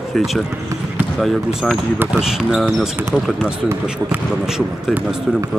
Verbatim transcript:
keičia tą jėgų santykį, bet aš ne, neskaitau, kad mes turim kažkokį pranašumą. Taip, mes turim